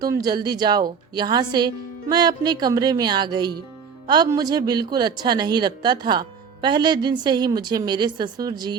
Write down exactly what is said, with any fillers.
तुम जल्दी जाओ यहाँ से। मैं अपने कमरे में आ गई। अब मुझे बिल्कुल अच्छा नहीं लगता था। पहले दिन से ही मुझे मेरे ससुर जी